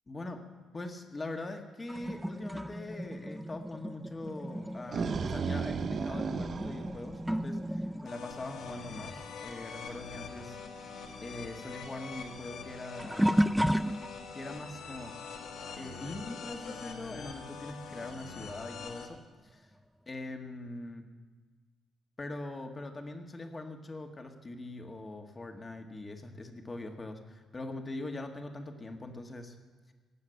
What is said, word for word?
Bueno, pues la verdad es que últimamente he estado jugando mucho a, o sea, ya he dejado de jugar mucho videojuegos. Antes me la pasaba jugando más. Eh, recuerdo que antes eh, solía jugar un videojuego que era, que era más como eh, indie, por así decirlo, en donde tú tienes que crear una ciudad y todo eso. Em, pero, pero también solía jugar mucho Call of Duty o Fortnite y esas- ese tipo de videojuegos. Pero como te digo, ya no tengo tanto tiempo, entonces